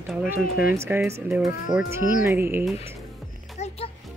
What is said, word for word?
Dollars on clearance, guys, and they were fourteen ninety-eight.